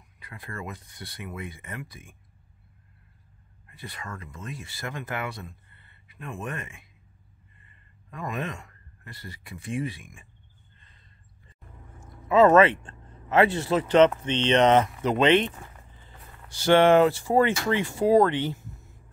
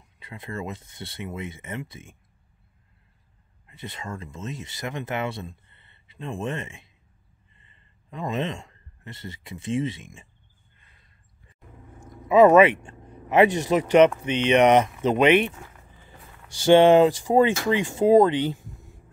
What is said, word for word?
I'm trying to figure out what this thing weighs empty. It's just hard to believe. seven thousand. No way. I don't know. This is confusing. All right. I just looked up the uh, the weight. So it's forty-three forty.